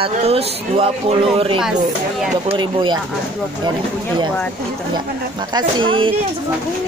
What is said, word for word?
seratus dua puluh ribu, dua puluh ribu ya. dua puluh ribunya buat itu. Ya. Makasih.